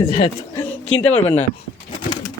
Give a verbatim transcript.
কিনতে পারবেন না।